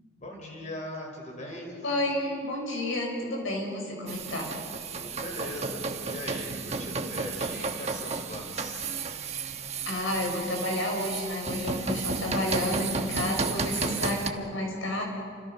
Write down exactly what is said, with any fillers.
Bom dia, tudo bem? Oi, bom dia, tudo bem? E você, como está? Tudo beleza. E aí, curtindo férias? Quais são os planos? Ah, eu vou trabalhar hoje, né? Hoje eu vou continuar trabalhando aqui em casa, vou ver se saio um pouco mais tarde.